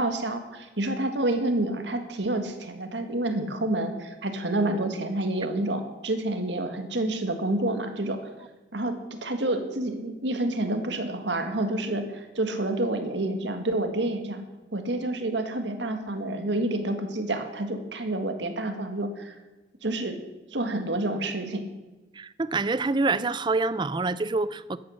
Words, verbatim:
报销。你说她作为一个女儿，她挺有钱的，她因为很抠门，还存了蛮多钱，她也有那种之前也有很正式的工作嘛，这种，然后她就自己一分钱都不舍得花，然后就是就除了对我爷爷这样，对我爹也这样。我爹就是一个特别大方的人，就一点都不计较，他就看着我爹大方，就就是做很多这种事情。那感觉他就有点像薅羊毛了，就是我